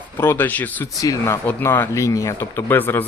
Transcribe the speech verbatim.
В продажі суцільна одна лінія, тобто без розетки.